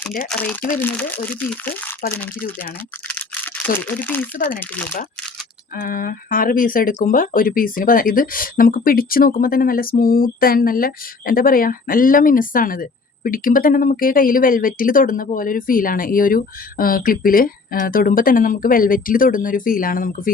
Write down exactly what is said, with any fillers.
ഇതിൻ്റെ റേറ്റ് വരുന്നത് ഒരു പീസ് പതിനഞ്ച് രൂപയാണ്. സോറി ഒരു പീസ് പതിനെട്ട് രൂപ. ആറ് പീസ് എടുക്കുമ്പോൾ ഒരു പീസിന് ഇത് നമുക്ക് പിടിച്ച് നോക്കുമ്പോൾ തന്നെ നല്ല സ്മൂത്ത് ആൻഡ് നല്ല എന്താ പറയുക നല്ല മിനുസാണിത്. പിടിക്കുമ്പോൾ തന്നെ നമുക്ക് കയ്യിൽ വെൽവെറ്റിൽ തൊടുന്ന പോലെ ഒരു ഫീലാണ് ഈ ഒരു ക്ലിപ്പിൽ തൊടുമ്പോൾ തന്നെ നമുക്ക് വെൽവെറ്റിൽ തൊടുന്ന ഒരു ഫീലാണ് നമുക്ക് ഫീൽ